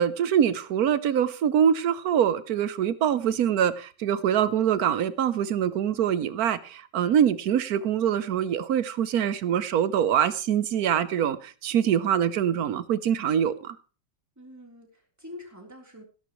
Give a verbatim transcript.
呃，就是你除了这个复工之后，这个属于报复性的这个回到工作岗位，报复性的工作以外，呃，那你平时工作的时候也会出现什么手抖啊、心悸啊这种躯体化的症状吗？会经常有吗？嗯，经常倒是